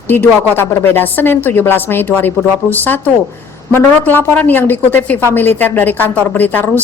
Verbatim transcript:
di dua kota berbeda Senin tujuh belas Mei dua ribu dua puluh satu. Menurut laporan yang dikutip Viva Militer dari kantor berita Rusia